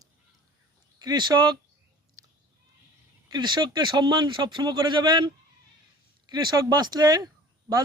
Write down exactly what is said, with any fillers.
কৃষক কৃষককে সম্মান সবসময় করে যাবেন। কৃষক বাঁচলে